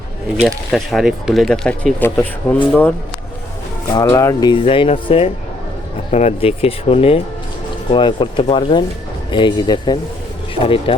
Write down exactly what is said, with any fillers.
এই যে একটা শাড়ি খুলে দেখাচ্ছি, কত সুন্দর কালার ডিজাইন আছে, আপনারা দেখে শুনে ক্রয় করতে পারবেন। এই যে দেখেন শাড়িটা